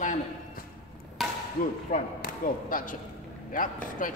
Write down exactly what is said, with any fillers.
Slam it. Good. Front. Go. Touch it. Yep. Stretch.